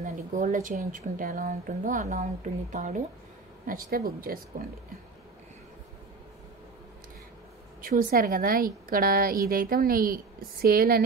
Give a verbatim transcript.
అండి గోల్డ్లో చేయించుకుంటే ఎలా ఉంటుందో అలా ఉంటుంది తాడు. నచ్చితే బుక్ చేసుకోండి. చూసారు కదా ఇక్కడ ఇదైతే సేల్ అని